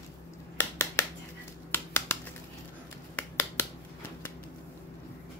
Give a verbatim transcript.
(no speech)